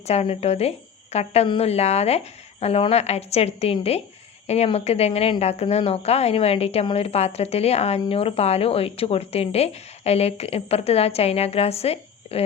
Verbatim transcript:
അരച്ചാണ് കേട്ടോ ഇത്. കട്ട ഒന്നുമില്ലാതെ നല്ലോണം അരച്ചെടുത്തിട്ടുണ്ട്. ഇനി നമുക്ക് ഇതെങ്ങനെ ഉണ്ടാക്കുന്നത് നോക്കാം. അതിന് വേണ്ടിയിട്ട് നമ്മളൊരു പാത്രത്തിൽ അഞ്ഞൂറ് പാൽ ഒഴിച്ച് കൊടുത്തിട്ടുണ്ട്. അതിലേക്ക് ഇപ്പുറത്ത് ഇതാ ചൈന ഗ്രാസ്